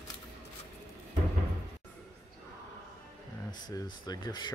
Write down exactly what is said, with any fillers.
This is the gift shop.